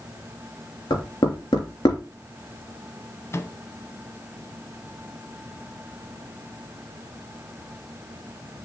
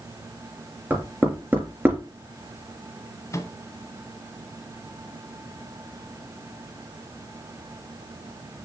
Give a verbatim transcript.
(no speech)